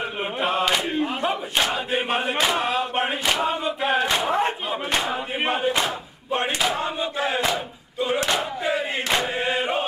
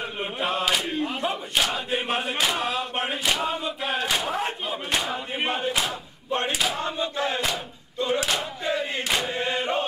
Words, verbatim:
अब शादी मलका बड़ी शाम कैसा, अब शादी मलका बड़ी शाम कैसा, तुर तेरी फेरो